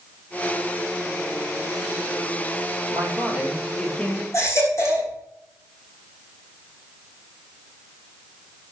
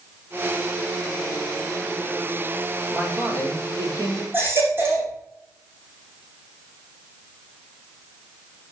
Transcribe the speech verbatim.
My body begins